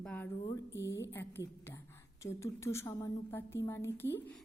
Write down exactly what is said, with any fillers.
বারোর এ একেরটা। চতুর্থ সমানুপাতি মানে কি?